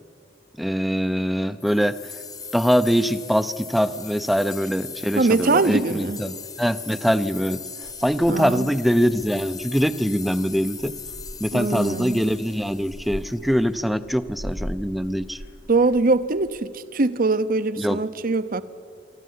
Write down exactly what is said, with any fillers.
Ee, böyle daha değişik bas gitar vesaire böyle şeyler Ha, metal çalıyorlar. gibi Elektrik mi? gitar. Heh, metal gibi, evet. Sanki o tarzda da gidebiliriz yani. Çünkü rap de gündemde değildi. Metal tarzı da Hmm. gelebilir yani ülkeye. Çünkü öyle bir sanatçı yok mesela şu an gündemde hiç. Doğru, yok değil mi? Türk Türk olarak öyle bir Yok. sanatçı yok.